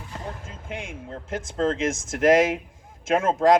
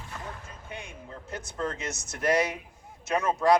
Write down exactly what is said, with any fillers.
Fort Duquesne, where Pittsburgh is today. General Bradford